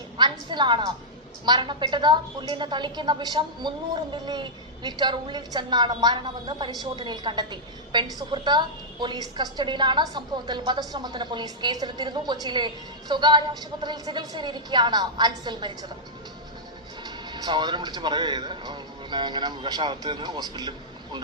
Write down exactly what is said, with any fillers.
അഞ്ചിലാണ് മരണപ്പെട്ടത്. പുല്ലിന് തളിക്കുന്ന വിഷം മുന്നൂറ് മില്ലി ലിറ്റർ ഉള്ളിൽ ചെന്നാണ് മരണമെന്ന് പരിശോധനയിൽ കണ്ടെത്തി. പെൺസുഹൃത്ത് പോലീസ് കസ്റ്റഡിയിലാണ്. സംഭവത്തിൽ വധശ്രമത്തിന് പോലീസ് കേസെടുത്തിരുന്നു. കൊച്ചിയിലെ സ്വകാര്യ ആശുപത്രിയിൽ ചികിത്സയിലിരിക്കെയാണ് അൻസിൽ മരിച്ചത്. സഹോദരൻ വിളിച്ച് പറയുക ചെയ്ത് അങ്ങനെ വിഷാകത്ത് ഹോസ്പിറ്റലിൽ